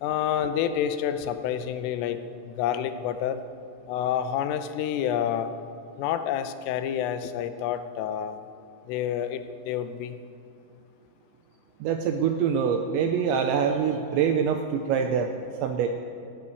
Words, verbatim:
Uh, they tasted surprisingly like garlic butter. Uh, honestly, uh, not as scary as I thought uh, they it they would be. That's a good to know. Maybe I'll have be brave enough to try them someday.